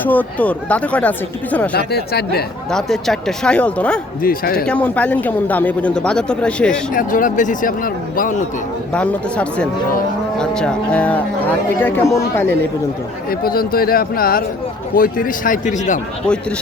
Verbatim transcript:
সত্তর। দাঁতে কয়টা আছে? একটু পিছনে আসে। দাঁতে চারটে। দাঁতে চারটে। শাহিওয়াল তো না? জি শাহিওয়াল। কেমন পাইলেন কেমন দাম এই পর্যন্ত? বাজার তো প্রায় শেষ। এক জোড়া বেচেছি আপনার বাউন্নতে। বাউন্নতে ছাড়ছেন। আচ্ছা, আর এটা কেমন পাইলেন এই পর্যন্ত? এই পর্যন্ত এটা আপনার পঁয়ত্রিশ সাঁত্রিশ দাম। পঁয়ত্রিশ